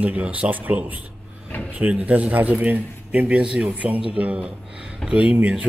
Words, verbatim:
那个 soft close， 所以呢，但是它这边边边是有装这个隔音棉。